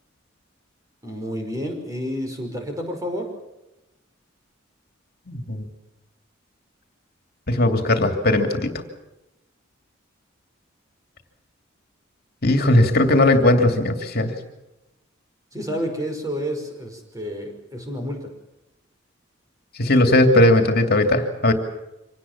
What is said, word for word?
Muy bien. ¿Y su tarjeta, por favor? Ujú. Déjeme buscarla, espéreme tantito. Híjoles, creo que no la encuentro, señor oficial. Sí sabe que eso es, este, es una multa. Sí, sí, lo sé, espéreme tantito ahorita. A ver.